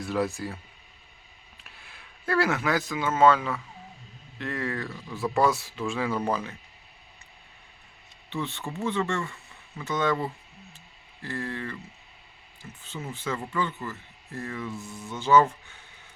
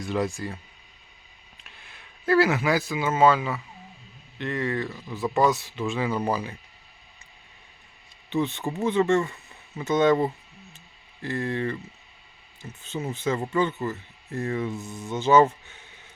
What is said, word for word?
ізоляції. І він гнеться нормально. І запас довжини нормальний. Тут скобу зробив металеву. І всунув все в опльотку і зажав